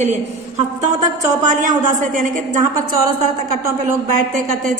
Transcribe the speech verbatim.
चलिए हफ्तों तक चौपालियां उदास रहती है, यानी कि जहां पर चौरस तरह तक कट्टों पे लोग बैठते करते